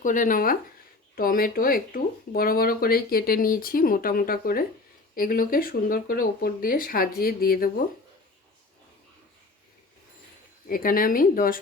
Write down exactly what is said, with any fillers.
করে নেওয়া টমেটো একটু বড় বড় করে কেটে নিয়েছি মোটা মোটা করে, এগুলোকে সুন্দর করে ওপর দিয়ে সাজিয়ে দিয়ে দেব। এখানে আমি দশ